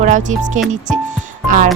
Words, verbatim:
ওরাও চিপস খেয়ে নিচ্ছে। আর